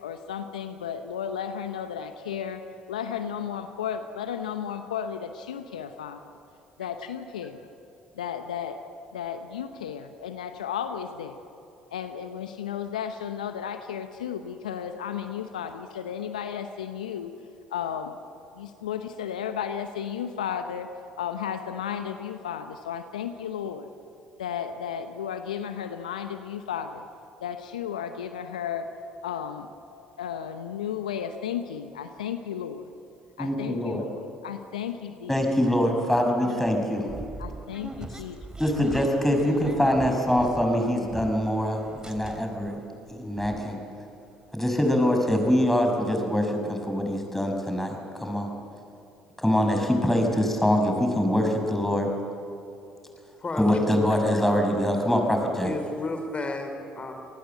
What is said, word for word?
or something, but Lord, let her know that I care. Let her know more important, let her know more importantly that you care, Father, that you care, that, that, that you care, and that you're always there. And, and when she knows that, she'll know that I care too, because I'm in you, Father. You said that anybody that's in you, um, you, Lord, you said that everybody that's in you, Father, um, has the mind of you, Father. So I thank you, Lord, that, that you are giving her the mind of you, Father, that you are giving her um, a new way of thinking. I thank you, Lord. I thank, thank you, Lord. I thank you, Jesus. Thank you, Lord. Father, we thank you. I thank you, Jesus. Sister Jessica, if you can find that song for me, he's done more than I ever imagined. I just hear the Lord say, if we are to just worship him for what he's done tonight, come on. Come on, as she plays this song, if we can worship the Lord for what the Lord has already done. Come on, Prophet Jay.